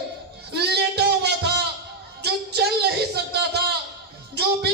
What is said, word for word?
लेटा हुआ था, जो चल नहीं सकता था, जो भी